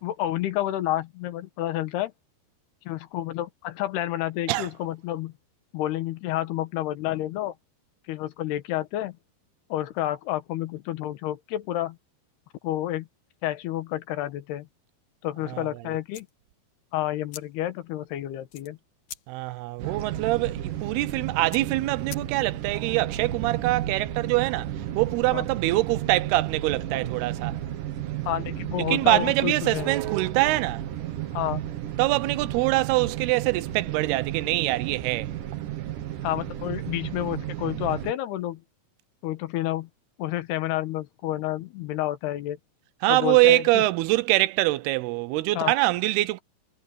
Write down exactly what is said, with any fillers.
वो अवनी का मतलब लास्ट में मतलब पता चलता है कि उसको मतलब अच्छा प्लान बनाते हैं कि उसको मतलब बोलेंगे कि हाँ तुम अपना बदला ले लो। फिर उसको लेके आते हैं और उसका आँख- आंखों में कुछ तो झोंक झोंक के पूरा उसको एक स्टैचू को कट करा देते हैं। तो फिर उसका हाँ लगता भाई। है कि हाँ ये मर गया है, तो फिर वो सही हो जाती है। हाँ हाँ, वो मतलब पूरी फिल्म, आधी फिल्म में अपने को क्या लगता है कि ये अक्षय कुमार का कैरेक्टर जो है ना, वो पूरा हाँ मतलब बेवकूफ़ टाइप का अपने को लगता है थोड़ा सा। हाँ, लेकिन वो लेकिन होता बाद में वो जब ये कुछ उसे वो। सस्पेंस खुलता है ना, हाँ तब अपने को थोड़ा सा उसके लिए ऐसे रिस्पेक्ट बढ़ जाती है कि नहीं यार ये है। हाँ, मतलब वो बीच में वो उसके कोई तो आते हैं ना वो लोग। कोई तो फिर ना उसे सेमिनार में उसको है ना मिला होता है ये। तो हाँ वो बोलता है एक कि बुजुर्ग कैरेक्टर होते हैं, वो वो जो था हाँ ना हम दिल दे चुके।